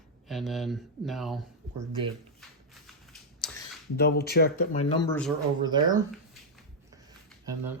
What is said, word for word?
and then now we're good. Double check that my numbers are over there, and then